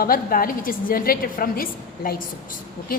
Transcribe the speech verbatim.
power value which is generated from this light source. Okay.